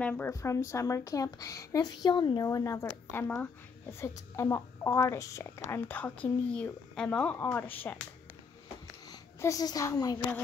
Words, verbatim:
member from summer camp, and if y'all know another Emma, if it's Emma Artishek, I'm talking to you, Emma Artishek. This is how my brother